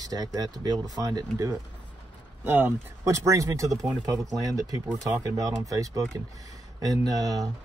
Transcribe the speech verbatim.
stack that to be able to find it and do it. Um, which brings me to the point of public land that people were talking about on Facebook and, and, uh,